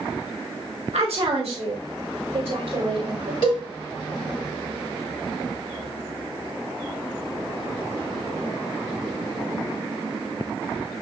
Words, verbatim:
I challenge you. Ejaculating.